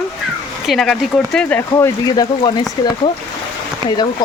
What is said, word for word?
কেনাকাটি করতে। দেখো ওইদিকে দেখো গণেশকে দেখো, এই দেখো